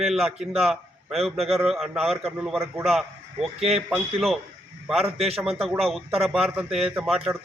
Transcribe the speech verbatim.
వేల కింద మహబూబ్ నగర్ నాగర్ కర్నూలు వరకు కూడా ఒకే పంక్తిలో భారతదేశం అంతా కూడా ఉత్తర భారత్ అంతా ఏదైతే మాట్లాడుతుందో